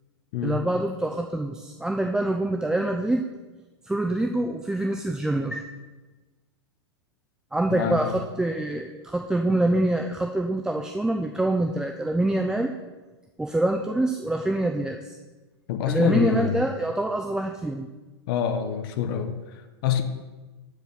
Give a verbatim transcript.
الاربعه دول بتوع خط النص. عندك بقى الهجوم بتاع ريال مدريد، في رودريجو وفي فينيسيوس جونيور. عندك آه. بقى خط خط هجوم لامين خط الهجوم بتاع برشلونه بيتكون من ثلاثه، لامين يامال وفيران توريس ورافينيا دياز. لامين يامال ده يعتبر اصغر واحد فيهم. اه مشهور قوي اصلا.